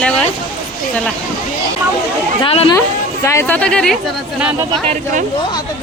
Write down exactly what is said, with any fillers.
चला झालं ना, जायचं आता घरी. नांदाचा कार्यक्रम.